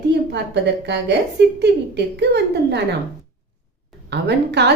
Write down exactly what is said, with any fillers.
பார்ப்பதற்காக சித்தி வீட்டிற்கு வந்துள்ளானாம். அவன் கால்